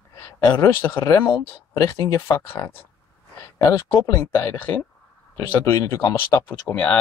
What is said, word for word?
en rustig remmend richting je vak gaat. Ja, dus koppeling tijdig in. Dus dat doe je natuurlijk allemaal stapvoets, kom je aan.